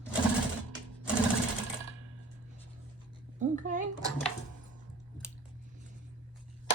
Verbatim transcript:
Okay.